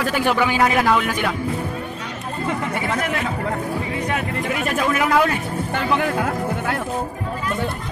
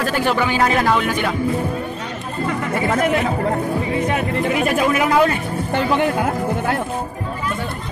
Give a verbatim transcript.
Pagdating sobrang hina nila, nahuli na sila. Si Richard sa una lang nahuli. Sabi pa ka, tara, dito tayo.